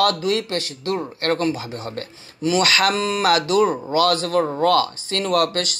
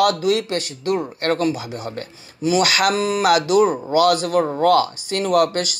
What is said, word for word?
দুই পেশ দুর এরকম ভাবে হবে মুহাম্মাদুর র জবর র সিন ওয়াও পেশ